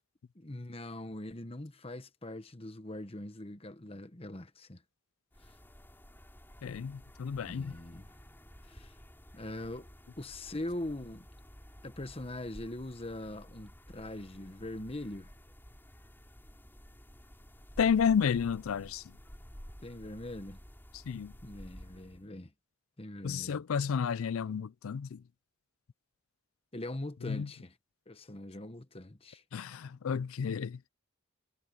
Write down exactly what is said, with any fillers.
Não, ele não faz parte dos Guardiões da, Ga- da Galáxia. Ok, tudo bem. É, o seu é, personagem, ele usa um traje vermelho? Tem vermelho no traje, sim. Tem vermelho? Sim. Bem, bem, bem. Tem O seu vermelho. personagem, ele é um mutante? Ele é um mutante. O personagem é um mutante. Ok.